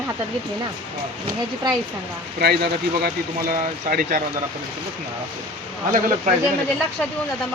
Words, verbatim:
हातात घेतली ना, ह्याची प्राइस सांगा. प्राइस आता ती बघा, ती तुम्हाला साडेचार हजारापर्यंत बसणार. अलग अलग प्राइस म्हणजे लक्षात येऊन जातं.